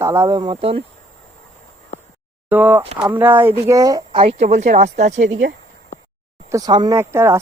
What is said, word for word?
তালাবের মতন। তো আমরা এদিকে আরেকটা বলছে রাস্তা আছে এদিকে, তো সামনে একটা রাস্তা